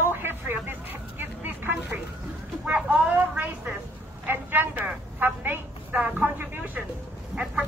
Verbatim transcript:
whole history of this, this country, where all races and gender have made the contributions and